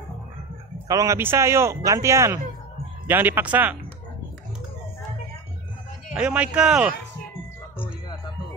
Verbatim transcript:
Kalau nggak bisa, ayo gantian. Jangan dipaksa. Ayo Michael.